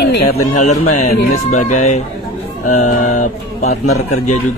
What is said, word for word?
Kathleen Halderman ini sebagai uh, partner kerja juga